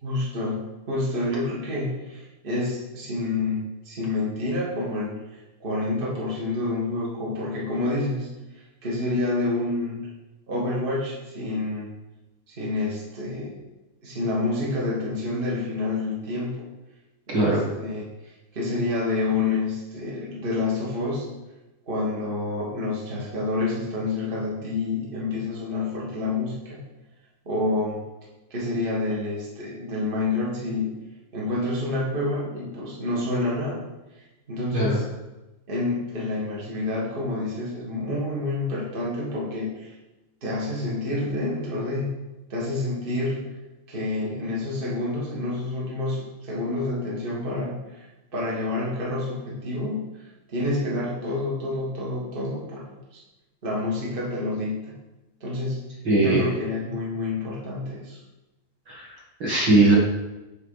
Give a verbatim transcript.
Justo, justo, yo creo que es sin sin mentira como el cuarenta por ciento de un juego, co porque como dices, ¿qué sería de un Overwatch sin sin, este, sin la música de tensión del final del tiempo? Claro, Este, ¿qué sería de un, este, The Last of Us cuando los chasqueadores están cerca de ti y empieza a sonar fuerte la música? ¿O qué sería del, este, del Minecraft si encuentras una cueva y, pues, no suena nada? claro, Entonces, en en la inmersividad, como dices, es muy, muy importante porque te hace sentir dentro de, te hace sentir que en esos segundos, en esos últimos segundos de tensión para para llevar el carro a su objetivo, tienes que dar todo, todo, todo, todo, porque, pues, la música te lo dicta. Entonces, yo creo sí, que es muy, muy importante eso. sí,